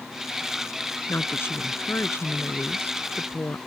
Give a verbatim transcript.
Not that she would encourage him in the least to pour